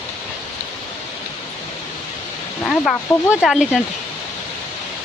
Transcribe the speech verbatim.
बाप पुओ चली।